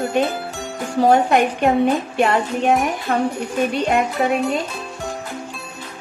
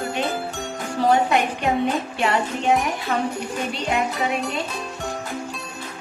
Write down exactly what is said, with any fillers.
छोटे small size के हमने प्याज लिया है, हम इसे भी ऐड करेंगे।